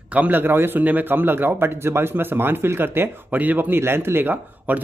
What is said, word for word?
कम लग रहा हो या सुनने में कम लग रहा हो, बट जब आप इसमें सामान फिल करते हैं और ये जब अपनी लेंथ लेगा और